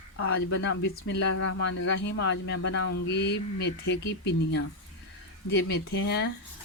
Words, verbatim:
आज बना बिस्मिल्लाहिर्रहमानिर्रहीम। आज मैं बनाऊंगी मेथे की पिनियाँ। ये मेथे हैं,